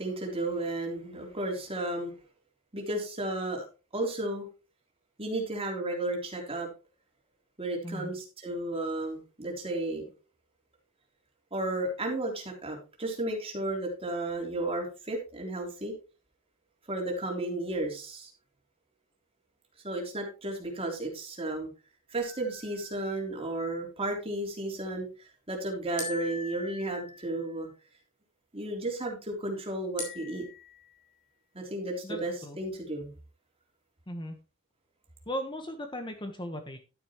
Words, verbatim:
thing to do, and of course, um, because uh, also you need to have a regular checkup when it Mhm. comes to, uh, let's say, or annual checkup, just to make sure that uh, you are fit and healthy for the coming years. So it's not just because it's um, festive season or party season, lots of gathering. You really have to, you just have to control what you eat. I think that's the That's best true. thing to do. Mhm. Well, most of the time I control what I eat.